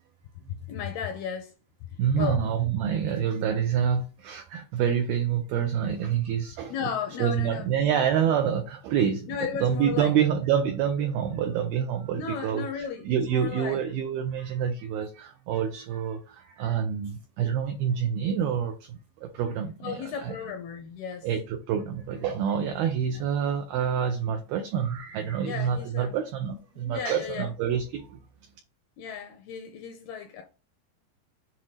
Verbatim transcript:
My dad, yes. No, Well, oh my god, your dad is a very famous person. I think he's no, so no, no, smart. no. Yeah, yeah, no, no, no. Please, No, it was don't more be, don't like be, don't be, don't be humble. Don't be humble no, no, because really. you, It's you, more you were, like you were mentioned that he was also an, I don't know, engineer or some, a program, well, he's a uh, programmer. Yes. a pro- program. But no, yeah, he's a, a smart person. I don't know, he's Yeah, not a he's smart a person. No, smart yeah, yeah, person. yeah. I'm very skilled. Yeah, he he's like